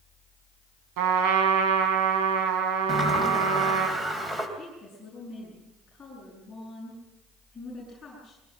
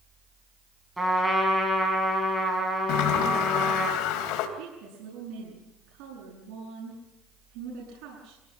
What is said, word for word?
Take this little mint colored wand, and with a touch,